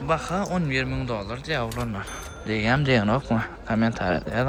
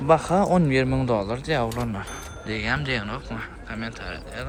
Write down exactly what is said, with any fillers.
Baha o'n bir ming dollar deyaptilar. Degam deganroqmi? Kommentariyada